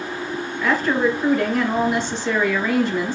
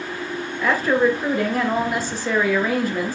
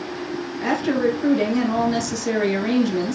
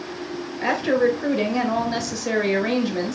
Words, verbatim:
After recruiting and all necessary arrangements,